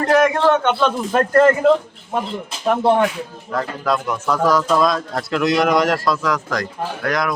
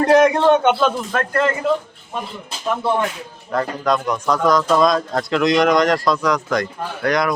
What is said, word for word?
একদম দাম কম, সস্তা সস্তা ভাই। আজকে রবিবারের বাজার সস্তা সস্তায়।